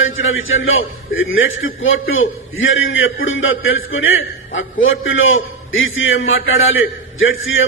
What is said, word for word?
విషయంలో next court hearing ఎప్పుడుందో తెలుసుకుని ఆ కోర్టులో డీసీఎం మాట్లాడాలి, జెడ్సీఎం